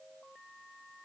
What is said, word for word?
(no speech)